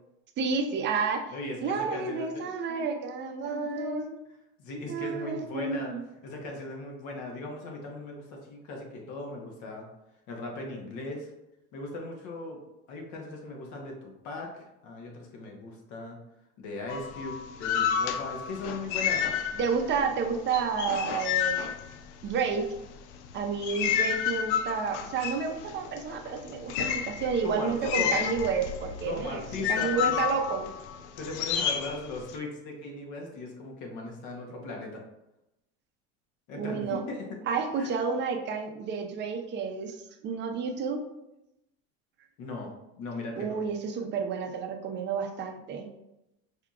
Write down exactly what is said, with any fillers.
Sí, sí, ah, Oye, es que esa Loving canción es... this American boy. Sí, es que es muy buena. Esa canción es muy buena. Digamos, a mí también me gusta así casi que todo. Me gusta el rap en inglés. Me gustan mucho. Hay canciones que me gustan de Tupac. Hay otras que me gustan de Ice Cube, de Big Boba. Es que son muy buenas, ¿no? ¿Te gusta, te gusta eh, Drake? A mí Drake me gusta, o sea, no me gusta como persona, pero sí me gusta su canción. Como, Igualmente con como, Kanye West, porque como artista. Kanye West está loco. Tú te pones a ver los, los tweets de Kanye West y es como que el man está en otro planeta. Uy, no. ¿Has escuchado una de, de Drake que es Not YouTube? No, no, mira que no. Uy, esa es súper buena, te la recomiendo bastante.